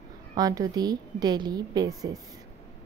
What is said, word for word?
on the daily basis.